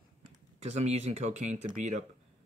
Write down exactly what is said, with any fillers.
Because I'm using cocaine to beat up